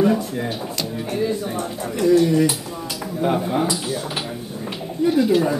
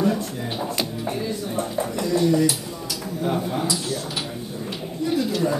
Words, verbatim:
Yeah. Uh, you did the right